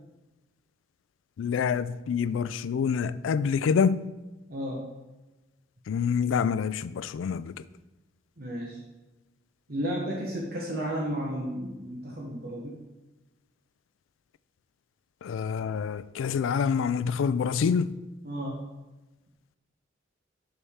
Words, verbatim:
لعب في برشلونة قبل كده؟ مم، لا ما لعبش في برشلونة قبل كده. آه كأس العالم مع منتخب البرازيل.